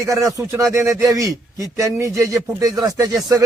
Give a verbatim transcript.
सूचना देण्यात यावी की त्यांनी जे जे फुटेज रस्त्याचे सगळे